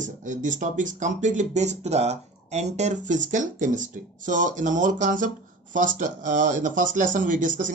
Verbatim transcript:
This topic is completely based to the entire physical chemistry. So in the mole concept, first uh, in the first lesson we discussing